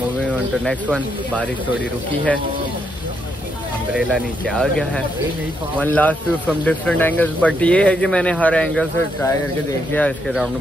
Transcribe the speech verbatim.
Moving on to next one. बारिश थोड़ी रुकी है, अम्ब्रेला नीचे आ गया है। One last view from different angles, but ये है कि मैंने हर एंगल से ट्राई करके देख लिया इसके राउंड